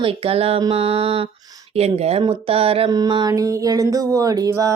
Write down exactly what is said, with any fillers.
வைக்கலாமா? எங்க முத்தாரம்மா நீ எழுந்து ஓடிவா.